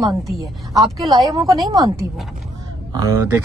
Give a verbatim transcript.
मानती है, आपके लाए हुओं को नहीं मानती वो। देख